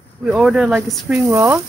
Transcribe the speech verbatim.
We ordered like a spring roll.